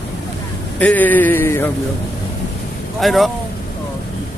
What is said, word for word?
အေးအေးဟုတ်ပြီအဲ့တော့